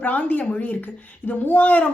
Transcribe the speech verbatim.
பிராந்திய மொழி இருக்குது. இது மூவாயிரம்